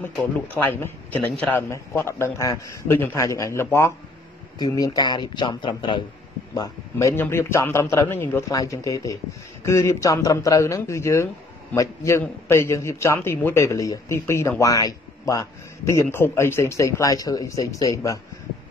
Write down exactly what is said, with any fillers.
mới có lụa thay mấy cho nên chả mấy quát đằng tha đôi nhầm tha những ảnh là bó từ miền ca điệp chom trầm trời bà mấy nhầm điệp chom trầm trời nó nhìn lụa thay trong kia thì cứ điệp chom trầm trời nó cứ dương mà dương bây dương điệp chom thì mũi bề về lìa thì phi đằng ngoài bà tiền phục ấy xem xem fly chơi xem xem bà